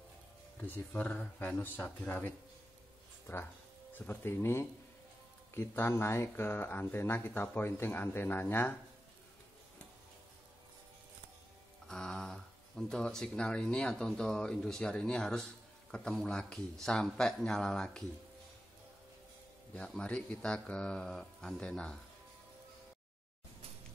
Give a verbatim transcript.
receiver Venus cabai rawit. Setelah seperti ini, kita naik ke antena, kita pointing antenanya. Uh, untuk signal ini atau untuk Indosiar ini harus ketemu lagi sampai nyala lagi. Ya, mari kita ke antena.